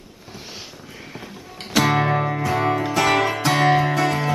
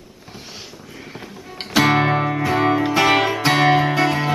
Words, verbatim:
(no speech)